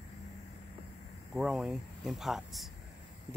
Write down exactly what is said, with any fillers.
growing in pots.